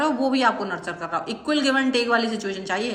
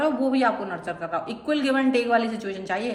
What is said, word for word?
वो भी आपको नर्चर कर रहा हो। इक्वल गिव एंड टेक वाली सिचुएशन चाहिए।